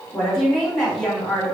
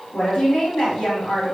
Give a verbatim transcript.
What did you name that young article?